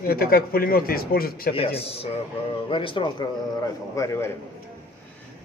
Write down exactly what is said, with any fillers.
Это как пулеметы используют пятьдесят один. Yes, uh, very strong uh, rifle, very, very.